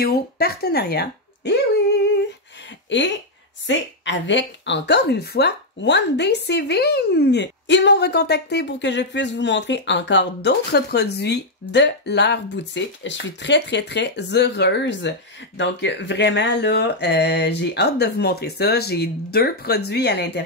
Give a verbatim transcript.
Partenariat. Et oui! Et c'est avec, encore une fois, One Day Saving! Ils m'ont recontacté pour que je puisse vous montrer encore d'autres produits de leur boutique. Je suis très, très, très heureuse. Donc, vraiment, là, euh, j'ai hâte de vous montrer ça. J'ai deux produits à l'intérieur.